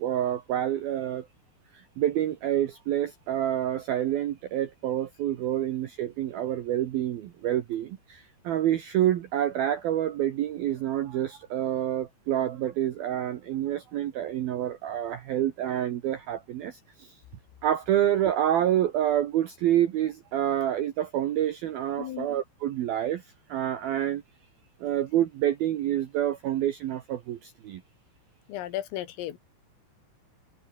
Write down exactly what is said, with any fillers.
uh, qual- uh, betting it plays a silent yet powerful role in shaping our well-being. Well-being. Uh, we should uh, track our bedding is not just a cloth, but is an investment in our uh, health and uh, happiness. After all, uh, good sleep is uh, is the foundation of a good life, uh, and uh, good bedding is the foundation of a good sleep. Yeah, definitely.